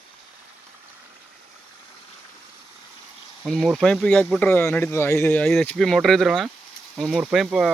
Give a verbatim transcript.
ಒಂದು ಮೂರು ಪೈಪಿಗೆ ಹಾಕ್ಬಿಟ್ರೆ ನಡೀತದೆ. ಐದು ಐದು ಎಚ್ ಪಿ ಮೋಟ್ರ್ ಇದ್ರೆ ಒಂದು ಮೂರು ಪೈಪ್